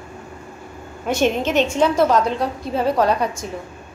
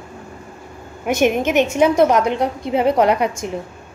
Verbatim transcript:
আমি সেদিনকে দেখছিলাম তো বাদল কাকু কীভাবে কলা খাচ্ছিল।